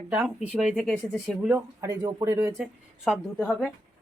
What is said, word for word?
একটা পিসিবাড়ি থেকে এসেছে সেগুলো, আর এই যে ওপরে রয়েছে সব ধুতে হবে।